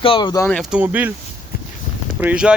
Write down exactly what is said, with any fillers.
Цікавив даний автомобіль, приїжджайте.